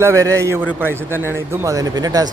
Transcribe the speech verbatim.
വരെ ഈ ഒരു പ്രൈസിൽ തന്നെയാണ് ഇതും അതിന് പിന്നെ